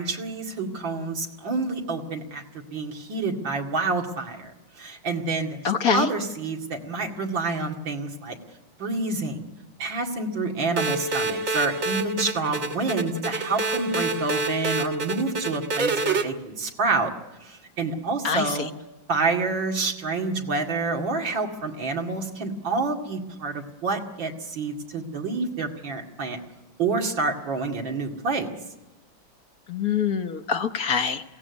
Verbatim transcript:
trees whose cones only open after being heated by wildfire. And then there's Okay. other seeds that might rely on things like freezing, passing through animal stomachs, or even strong winds to help them break open or move to a place where they can sprout. And I see. also, fire, strange weather, or help from animals can all be part of what gets seeds to leave their parent plant or start growing in a new place. Mm, okay.